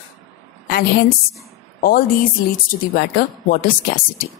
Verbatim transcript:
and hence all these leads to the water water scarcity.